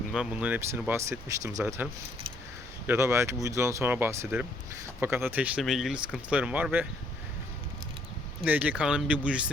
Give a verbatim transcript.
Ben bunların hepsini bahsetmiştim zaten. Ya da belki bu videodan sonra bahsederim. Fakat ateşleme ilgili sıkıntılarım var ve N G K'nın bir bujisini